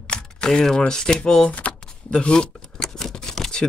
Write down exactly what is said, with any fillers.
Then you're going to want to staple the hoop to